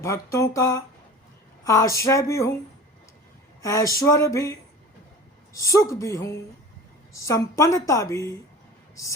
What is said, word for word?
भक्तों का आश्रय भी हूँ, ऐश्वर्य भी, सुख भी हूँ, संपन्नता भी,